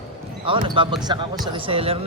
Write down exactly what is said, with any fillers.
Ako, nagbabagsak ako sa reseller